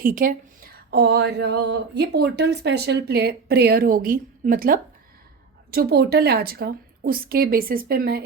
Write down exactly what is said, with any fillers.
ठीक है। और ये पोर्टल स्पेशल प्ले प्रेयर होगी, मतलब जो पोर्टल है आज का उसके बेसिस पे मैं